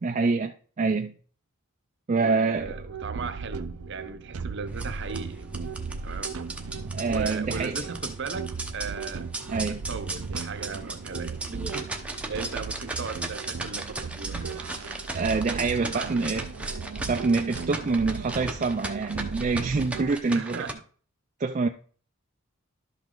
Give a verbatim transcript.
دي حقيقة. أيوة. و آه، وطعمها حلو يعني بتحس بلذتها حقيقي. تمام. آه، و- دي حقيقة. ولذتها خد بالك آه، أيوة. بتطول، دي حاجة مؤكدة يعني. يعني انت ممكن تقعد تاكل لفترة طويلة. آه، دي حقيقة. بس تعرف إن إيه؟ تعرف إن التخم من الخطايا السبعة يعني ده الجلوتين البر- التخم